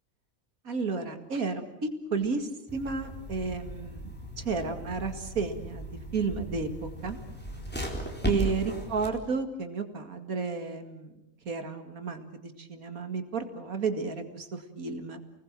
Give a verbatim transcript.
Allora, ero piccolissima, ehm, c'era una rassegna di film d'epoca e ricordo che mio padre, mhmm, che era un amante di cinema, mi portò a vedere questo film.